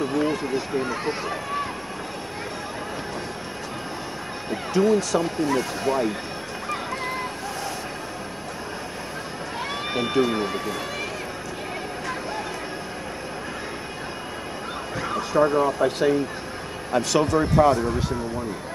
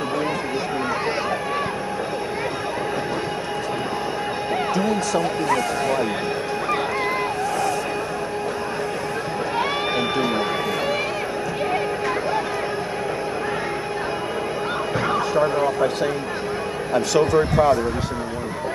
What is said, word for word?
But doing something that's right and doing it again. I started off by saying I'm so very proud of every single one of you.